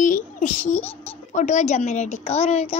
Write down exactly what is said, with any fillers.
Photo जब मेरा टिका हो रहा था।